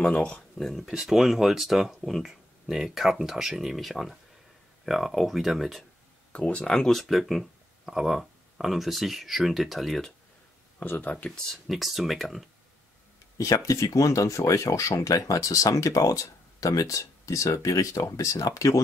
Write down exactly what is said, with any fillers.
Haben wir noch einen Pistolenholster und eine Kartentasche, nehme ich an. Ja, auch wieder mit großen Angusblöcken, aber an und für sich schön detailliert. Also da gibt es nichts zu meckern. Ich habe die Figuren dann für euch auch schon gleich mal zusammengebaut, damit dieser Bericht auch ein bisschen abgerundet